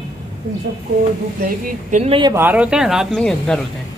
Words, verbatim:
इन सबको धूप लगेगी। दिन में ये बाहर होते हैं, रात में ही अंदर होते हैं।